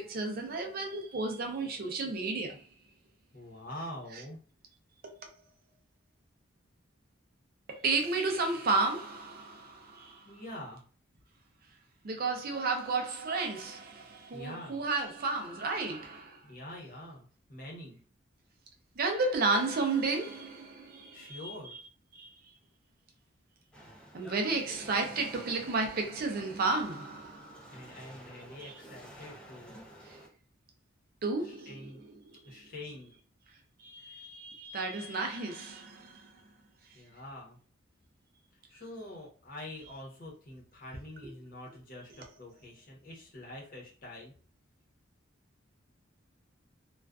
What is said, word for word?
pictures and I will post them on social media. Wow. Take me to some farm Yeah. because you have got friends who, Yeah. who have farms, right? Yeah. Yeah. Many. Can we plan someday? Sure. I'm very excited to click my pictures in farm. And I am really excited to Too? staying staying. That is nice. Yeah. So I also think farming is not just a profession, it's lifestyle.